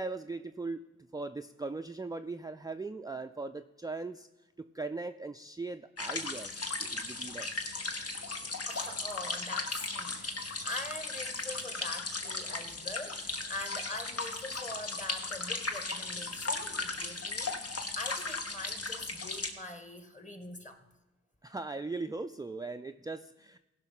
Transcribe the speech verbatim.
I was grateful for this conversation what we are having and for the chance to connect and share the ideas between us. Oh, that's sweet. I am grateful for that too as well. And I'm grateful for that uh, book recommendation you gave me. I think it might just break my reading slump. I really hope so, and it just